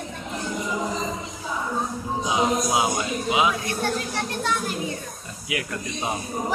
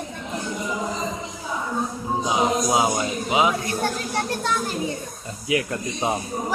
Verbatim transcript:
Да, плавает, да? А где капитан?